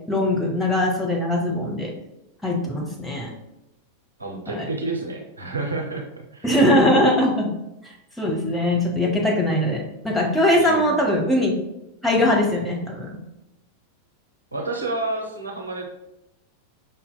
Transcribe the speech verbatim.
ロング、長袖、長ズボンで入ってますね。あ、もうはい。そうですね。ちょっと焼けたくないので。なんか、京平さんも多分海入る派ですよね、多分。